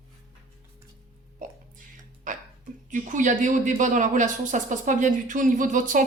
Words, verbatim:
Bon. Ouais. Du coup, il y a des hauts, des bas dans la relation, ça se passe pas bien du tout au niveau de votre santé.